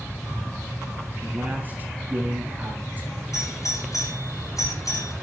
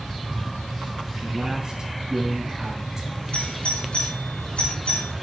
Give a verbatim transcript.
Last Day Out.